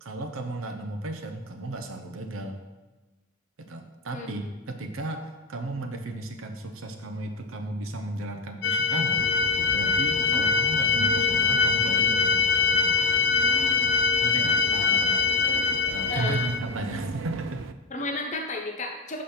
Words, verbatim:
kalau kamu nggak nemu passion, kamu nggak selalu gagal, gitu. Tapi hmm. ketika kamu mendefinisikan sukses kamu itu kamu bisa menjalankan passion kamu, berarti kalau kamu nggak nemu passion kamu, kamu baru gagal. Ngerti nggak? Uh, uh, permainan katanya. Permainan kata ini Kak. Coba